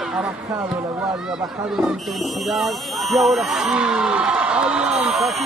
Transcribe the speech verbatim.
Ha bajado la guardia, ha bajado la intensidad y ahora sí, Alianza.